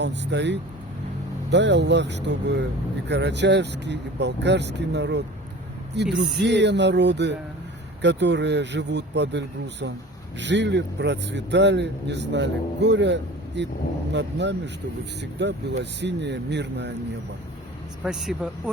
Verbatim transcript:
Он стоит. Дай Аллах, чтобы и карачаевский, и балкарский народ, и, и другие все, народы, да. которые живут под Эльбрусом, жили, процветали, не знали горя, и над нами, чтобы всегда было синее мирное небо. Спасибо.